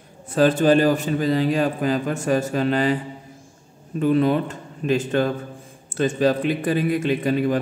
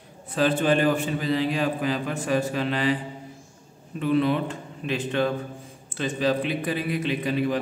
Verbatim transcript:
Search वाले option पे जाएंगे, आपको यहाँ पर सर्च करना है डू नॉट डिस्टर्ब, तो इस पर आप क्लिक करेंगे। क्लिक करने के बाद